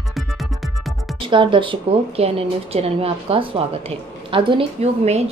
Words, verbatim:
नमस्कार दर्शकों, के एन एन न्यूज चैनल में आपका स्वागत है। आधुनिक युग में